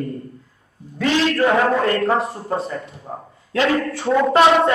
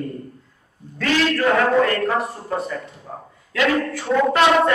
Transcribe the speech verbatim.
B जो है वो एक का सुपरसेट होगा, यानी छोटा